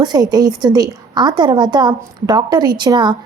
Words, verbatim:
Dose అయితే ఇస్తుంది. ఆ తర్వాత డాక్టర్ ఇచ్చిన